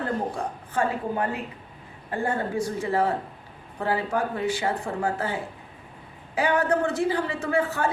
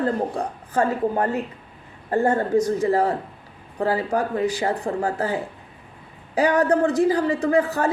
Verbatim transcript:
आलमों का खालिक व मालिक अल्लाह रब्बुल जलाल कुरान पाक में इरशाद फरमाता है, ए आदम और जिन, हमने तुम्हें खालिक